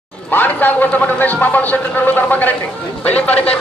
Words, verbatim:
మాణిసాగు వస్తమని Umesh మాపాడు Shetty ధర్మకరెడ్డి వెల్లిపాడి